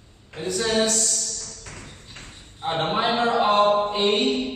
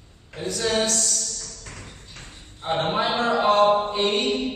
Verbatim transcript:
This is uh, the minor of A